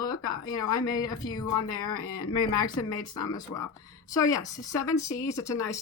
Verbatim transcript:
Look, uh, you know, I made a few on there, and Mary Magdalene made some as well. So yes, Seven Seas. It's a nice